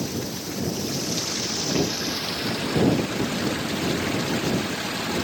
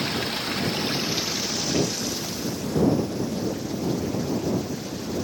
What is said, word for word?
(no speech)